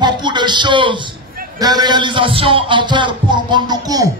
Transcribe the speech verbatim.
beaucoup de choses, des réalisations à faire pour Bondoukou.